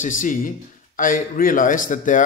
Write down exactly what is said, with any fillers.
C C, I realized that there